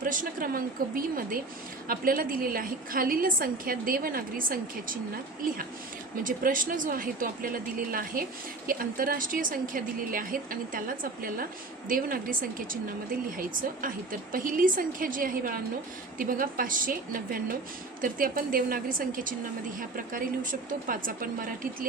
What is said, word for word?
प्रश्न क्रमांक बी मध्ये आपल्याला दिलेला आहे खालील संख्या देवनागरी संख्या चिन्हात लिहा. म्हणजे प्रश्न जो आहे तो आपल्याला दिलेला आहे की आंतरराष्ट्रीय संख्या दिलेल्या आहेत आणि त्यालाच आपल्याला देवनागरी संख्या चिन्हामध्ये लिहायचं आहे. तर पहिली संख्या जी आहे बाळांनो ती बघा पाचशे नव्याण्णव. तर ती आपण देवनागरी संख्या चिन्हामध्ये ह्या प्रकारे लिहू शकतो. पाच आपण मराठीत